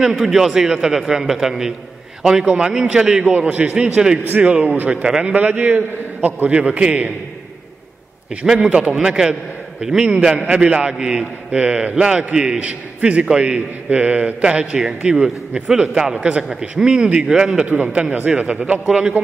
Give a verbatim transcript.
nem tudja az életedet rendbe tenni. Amikor már nincs elég orvos és nincs elég pszichológus, hogy te rendbe legyél, akkor jövök én. És megmutatom neked, hogy minden evilági, lelki és fizikai tehetségen kívül, én fölött állok ezeknek, és mindig rendbe tudom tenni az életedet. Akkor, amikor